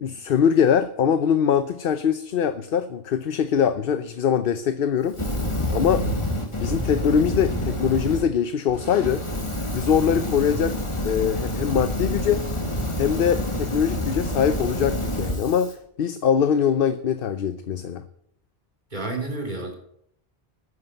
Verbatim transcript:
sömürgeler ama bunu bir mantık çerçevesi içinde yapmışlar. Bu kötü bir şekilde yapmışlar. Hiçbir zaman desteklemiyorum. Ama bizim teknolojimiz de, teknolojimiz de gelişmiş olsaydı biz onları koruyacak e, hem maddi güce hem de teknolojik güce sahip olacaktık yani. Ama biz Allah'ın yolundan gitmeyi tercih ettik mesela. Ya aynen öyle ya.